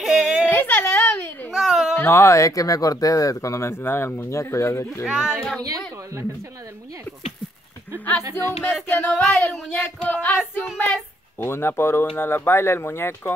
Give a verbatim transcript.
Risa le da, mire. No. No, es que me corté de cuando mencionaban el muñeco. Ya de que, ah, no. El muñeco, la canción la del muñeco. Hace un mes que no baila el muñeco, hace un mes. Una por una la baila el muñeco.